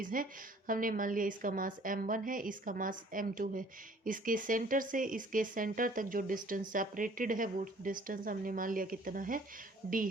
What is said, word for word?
है। हमने मान लिया इसका मास एम वन है, इसका मास एम टू है। इसके सेंटर से इसके सेंटर तक जो डिस्टेंस सेपरेटेड है वो डिस्टेंस हमने मान लिया कितना है, डी।